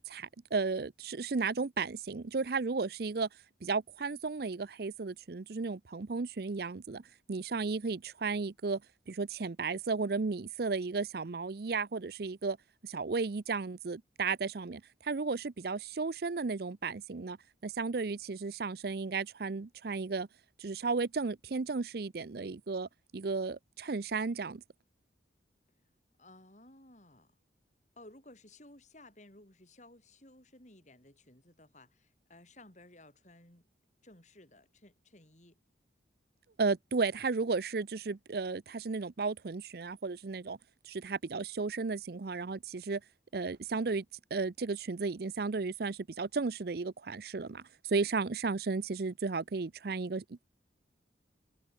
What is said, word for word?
材呃，是是哪种版型，就是它如果是一个比较宽松的一个黑色的裙子，就是那种蓬蓬裙一样子的，你上衣可以穿一个比如说浅白色或者米色的一个小毛衣啊，或者是一个小卫衣这样子搭在上面。它如果是比较修身的那种版型呢，那相对于其实上身应该穿穿一个就是稍微正偏正式一点的一个一个衬衫这样子。哦，哦，如果是修下边如果是修修身的一点的裙子的话，呃，上边要穿正式的衬衬衣。呃，对，它如果是就是呃，它是那种包臀裙啊，或者是那种就是它比较修身的情况，然后其实呃，相对于呃这个裙子已经相对于算是比较正式的一个款式了嘛，所以上上身其实最好可以穿一个